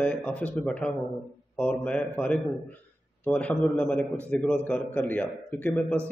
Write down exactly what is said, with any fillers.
मैं ऑफिस में बैठा हुआ हूँ और मैं फारिग हूँ, तो अल्हम्दुलिल्लाह मैंने कुछ ज़िक्र कर कर लिया, क्योंकि मेरे पास